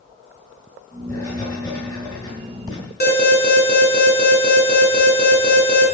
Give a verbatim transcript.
(no speech)